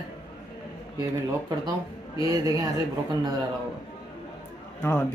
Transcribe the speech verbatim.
ये मैं लॉक करता हूँ। ये देखें ऐसे ब्रोकन नजर आ रहा होगा। हाँ